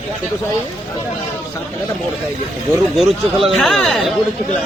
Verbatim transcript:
ছোট সাইজ গরু গরুর চোখে লাগা, হ্যাঁ গরুর চোখে লাগা।